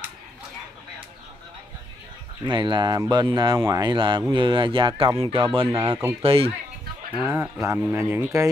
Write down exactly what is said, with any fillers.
Cái này là bên ngoại là cũng như gia công cho bên công ty đó, làm những cái